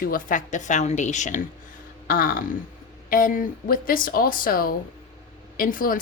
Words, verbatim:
to affect the foundation. Um, and with this also, influence